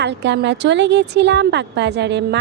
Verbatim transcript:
কালকে আমরা চলে গেছিলাম বাগবাজারে